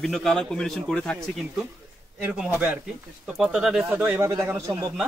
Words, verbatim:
বিভিন্ন colour combination করে থাকছে কিন্তু এরকম হবে আর কি। তো প্রত্যেকটা ড্রেস হয়তো এভাবে দেখানো সম্ভব না।